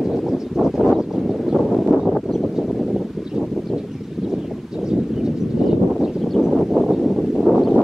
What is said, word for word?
(no speech)